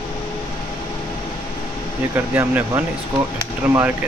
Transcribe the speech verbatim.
ये कर दिया हमने वन। इसको एंटर मार के